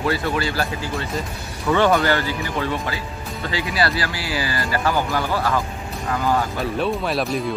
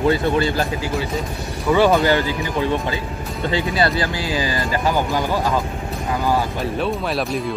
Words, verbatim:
চগৰি চগৰি এইবিলাক খেতি কৰিছে ঘৰুৱাভাৱে আৰু যিখিনি কৰিব পাৰি তো সেইখিনি আজি আমি দেখাম আপোনালোকক আহক আমাৰ হেল্ল' মাই লাভলি ভিউ